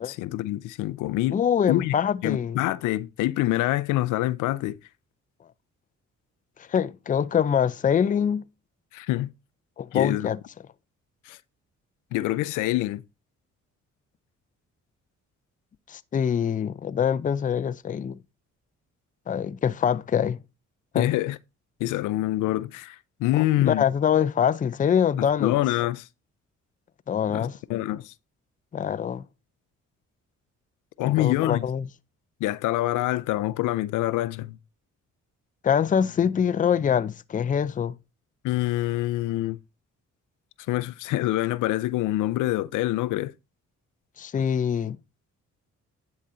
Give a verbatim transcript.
ciento treinta y cinco mil. Uh, Uy, empate. empate. Es primera vez que nos sale empate. ¿Qué Oscar Marceline o Y Bo es- Jackson? yo creo que es Sailing. Sí, yo también pensaría que sí. Ay, qué fat guy. Ah, Y sale un man gordo. oh, nah, Mmm, esto está muy fácil. Sailing o las donuts. donas. Las Donas, donas. claro. Dos Todos millones. conocemos. Ya está la vara alta. Vamos por la mitad de la racha. Kansas City Royals, ¿qué es eso? Mmm, eso me, eso me parece como un nombre de hotel, ¿no crees? Sí,